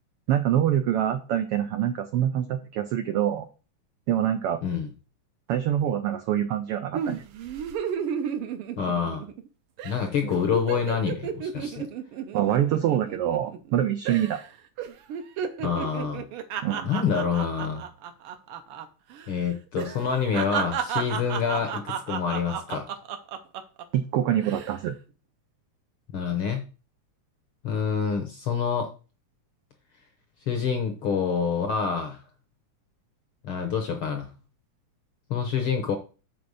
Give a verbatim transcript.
なんか能力があったみたいな、なんかそんな感じだった気がするけど、でもなんか、うん、最初の方はなんかそういう感じではなかったね。ああ、なんか結構うろ覚えのアニメもしかして。まあ割とそうだけど、まあでも一緒に見た。ああ、なんだろうな。えー、っと、そのアニメはシーズンがいくつ個もありますか？いっこかにこだったはず。ならね、うーん、その主人公は、あ、どうしようかな。その主人公